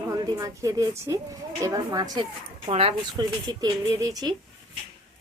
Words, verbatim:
হলদি মাখিয়ে দিয়েছি। এবার মাছের কড়া বুস করে দিয়েছি, তেল দিয়ে দিয়েছি।